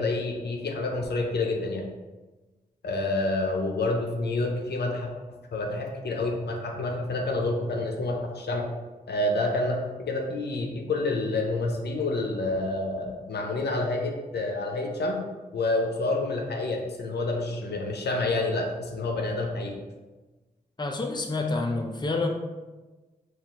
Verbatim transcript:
دي دي في حاجات مصريه كتيره جدا يعني. آه وبرده في نيويورك في متحف، في متاحف كتير قوي. متحف في متحف هناك انا زرته كان اسمه متحف الشمع. آه ده كان متحف كده في في كل الممثلين والمعمولين على هيئه على هيئه شمع، و- وصورهم الحقيقيه، تحس ان هو ده مش مش شمع يعني، لا تحس ان هو بني ادم حقيقي. أظن سمعت عنه فعلا.